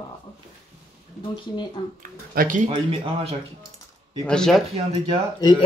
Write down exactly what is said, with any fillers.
Donc il met un. À qui? ah, Il met un à Jacques. Et comme il a pris un dégât... Et